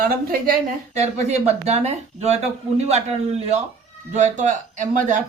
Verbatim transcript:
ગરમ થઈ જાય ને ત્યાર પછી એ બધાને જોઈએ તો કુની વાટણ લ્યો, જોઈએ તો એમ જ આ